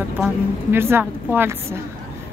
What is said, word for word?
Мерзавцы пальцы.